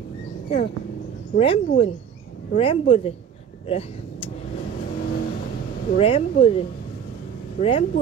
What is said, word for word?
Rambun, Rambun, Rambun, Rambun.